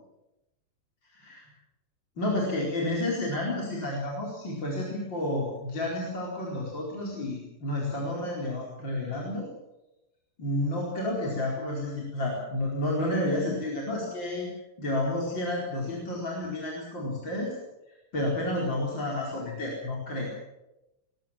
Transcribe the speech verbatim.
No, pues que en ese escenario, si sacamos, si fuese tipo, ya han estado con nosotros y nos estamos releva- revelando, no creo que sea como ese tipo, o sea, no, no, no le vería sentido, diga, no, es que llevamos cien a- doscientos años, mil años con ustedes, pero apenas los vamos a, a someter, no creo.